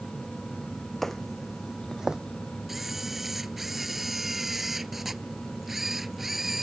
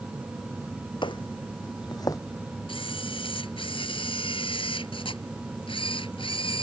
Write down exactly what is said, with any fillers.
(no speech)